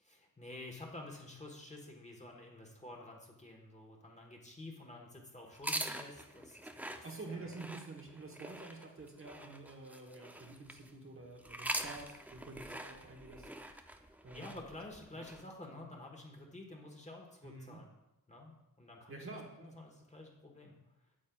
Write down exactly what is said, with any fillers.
Ne, ich habe da 'n bisschen Schuss Schiss, irgendwie so an die Investoren ranzugehen, so. Dann dann geht's schief und dann sitzt du auf Schulden fest. Das Ach so, ne, das sind jetzt nämlich Investoren. Ich dachte jetzt eher an, äh, ja, Kreditinstitute oder den Staat. Ja, aber gleich gleiche Sache, ne? Dann habe ich 'n Kredit, den muss ich ja auch Mhm. zurückzahlen, ne? Und dann kann Ja ich klar. nicht buchen, ist das gleiche Problem.